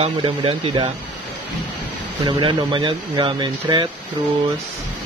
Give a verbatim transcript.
Mudah-mudahan tidak, mudah-mudahan dombanya nggak mencret, terus